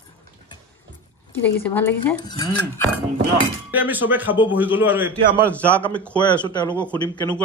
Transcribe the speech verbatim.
কি লাগিছে ভাল লাগিছে হুম আমি সবে খাব বহি গলো আৰু এতিয়া আমাৰ যাক আমি খোৱাই আছো তেওঁলোকক খুদিম কেনেকুৱা